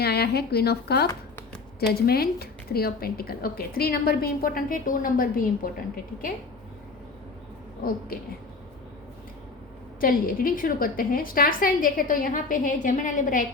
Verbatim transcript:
आया है queen of cup, judgement, three of pentacle. Okay, three number भी important है, टू नंबर भी इम्पोर्टेंट है, ठीक है। ओके चलिए रीडिंग शुरू करते हैं। स्टार साइन देखें तो यहाँ पे है जेमिनी, लिब्रा,